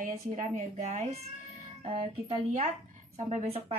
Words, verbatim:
Saya siram ya guys. Uh, kita lihat sampai besok pagi.